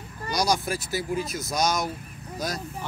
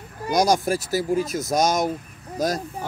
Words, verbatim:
Lá na frente tem Buritizal, né?